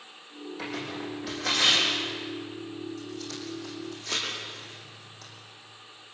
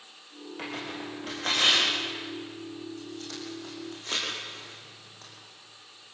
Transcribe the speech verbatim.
(no speech)